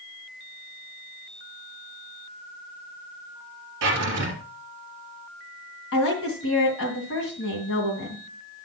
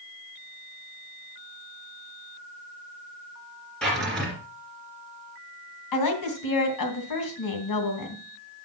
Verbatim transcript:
I like the spirit of the first named nobleman.